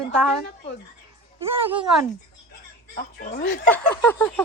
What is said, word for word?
Puntahon. Isa lagi ngon. Ako.